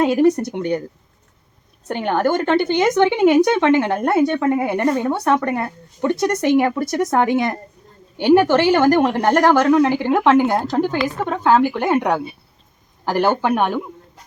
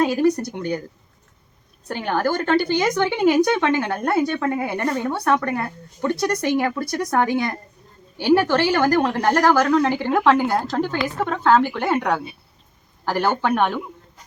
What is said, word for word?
எதுவுமே செஞ்சுக்க முடியாது. சரிங்களா? அது ஒரு டுவெண்ட்டி ஃபைவ் இயர்ஸ் வரைக்கும் நீங்க என்ஜாய் பண்ணுங்க, நல்லா என்ஜாய் பண்ணுங்க, என்னென்ன வேணுமோ சாப்பிடுங்க, பிடிச்சதை செய்யுங்க, பிடிச்சதை சாதிங்க, என்ன துறையில வந்து உங்களுக்கு நல்லதா வரணும்னு நினைக்கிறீங்களோ பண்ணுங்க. டுவெண்ட்டி ஃபைவ் இயர்ஸ்க்கு அப்புறம் ஃபேமிலிக்குள்ள என்டர் ஆகுங்க. அது லவ் பண்ணாலும்